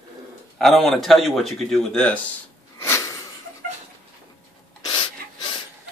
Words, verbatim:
I don't want to tell you what you could do with this.